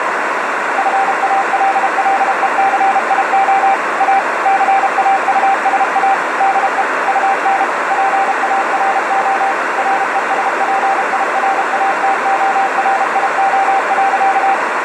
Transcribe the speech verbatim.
(no speech)